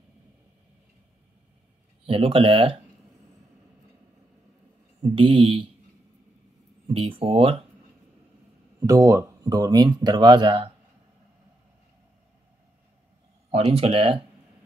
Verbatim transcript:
yellow color, D, D for door, door means darwaza. Orange color,